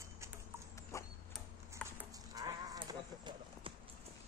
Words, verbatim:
Ah, gracias.